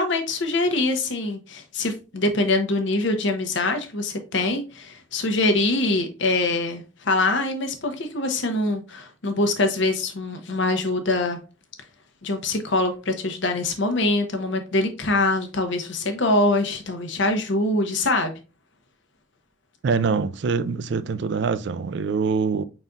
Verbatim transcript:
realmente sugerir, assim, se dependendo do nível de amizade que você tem, sugerir, é, falar, ai, mas por que que você não, não busca, às vezes, um- uma ajuda de um psicólogo para te ajudar nesse momento? É um momento delicado, talvez você goste, talvez te ajude, sabe? É, não, você, você tem toda a razão. Eu